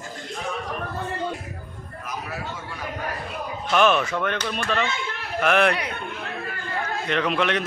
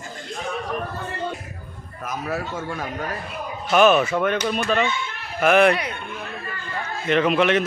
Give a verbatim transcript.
আমরা করবো না আমরা হ্যাঁ সবাই করবো দাঁড়াও এরকম করলে কিন্তু